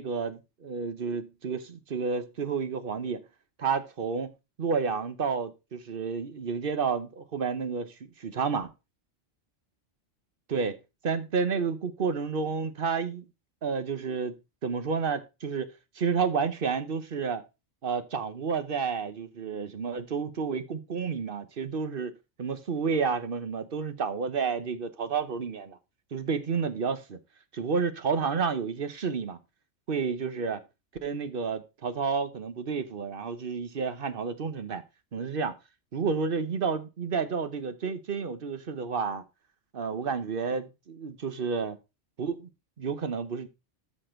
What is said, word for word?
个呃，就是这个是这个最后一个皇帝，他从洛阳到就是迎接到后面那个许许昌嘛。对，在在那个过过程中，他呃就是怎么说呢？就是其实他完全都是呃掌握在就是什么周周围宫宫里面，其实都是什么宿卫啊，什么什么都是掌握在这个曹操手里面的，就是被盯的比较死。只不过是朝堂上有一些势力嘛，会就是跟那个曹操可能不对付，然后就是一些汉朝的忠臣派，可能是这样。如果说这一到一代赵这个真真有这个事的话，呃，我感觉呃就是不有可能不是